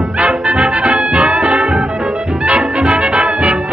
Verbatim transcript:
(no speech)